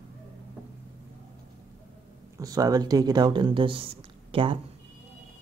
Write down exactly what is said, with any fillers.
So I will take it out in this cap.